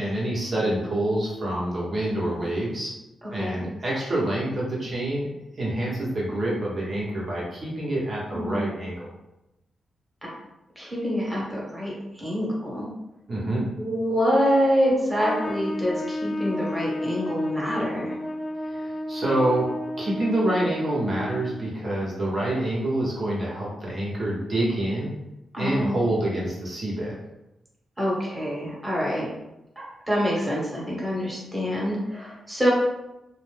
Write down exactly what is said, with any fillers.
and any sudden pulls from the wind or waves. And Okay. extra length of the chain enhances the grip of the anchor by keeping it at the Mhm. right angle. At keeping it at the right angle. hmm What exactly does keeping the right angle matter? So, keeping the right angle matters because the right angle is going to help the anchor dig in and Oh, hold against the seabed. okay. All right. That makes sense. I think I understand. So